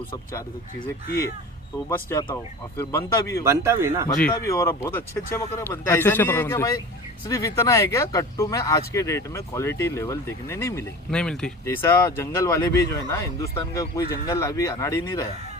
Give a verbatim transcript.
वो सब चार चीजें किए तो बस जाता हूँ और फिर बनता भी है बनता भी ना बनता भी और बहुत अच्छे अच्छे बकरे बनते हैं। ऐसा नहीं है कि भाई सिर्फ इतना है क्या, कट्टू में आज के डेट में क्वालिटी लेवल देखने नहीं मिले नहीं मिलती। जैसा जंगल वाले भी जो है ना, हिंदुस्तान का कोई जंगल अभी अनाड़ी नहीं रहा।